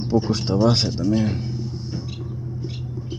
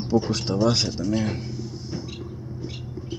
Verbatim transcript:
Un poco esta base también.